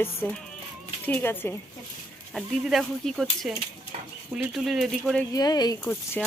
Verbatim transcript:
ঠিক আছে। আর দিদি দেখো কি করছে, পুলি টুলি রেডি করে গিয়ে এই করছে।